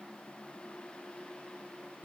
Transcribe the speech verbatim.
(no speech)